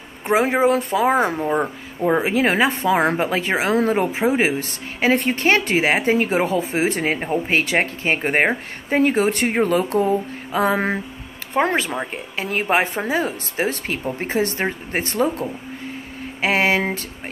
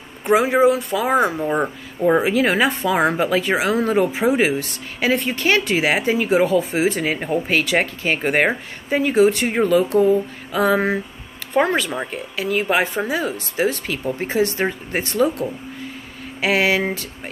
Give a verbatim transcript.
grown your own farm or, or, you know, not farm, but like your own little produce. And if you can't do that, then you go to Whole Foods, and in Whole Paycheck, you can't go there. Then you go to your local um, farmer's market, and you buy from those, those people, because they're, it's local. And